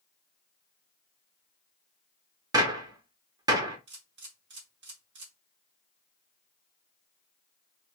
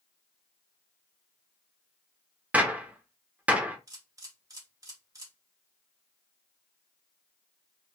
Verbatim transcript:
(no speech)